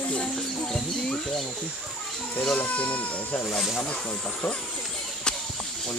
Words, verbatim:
que quedan aquí, pero las tienen, o sea, las dejamos con el pastor.